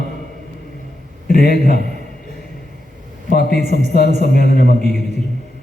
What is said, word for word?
രേഖ party സംസ്ഥാന സമ്മേളനം അംഗീകരിച്ചിരുന്നു.